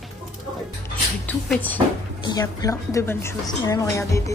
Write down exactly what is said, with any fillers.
Du tout petit, il y a plein de bonnes choses. Il y a même, regardez, des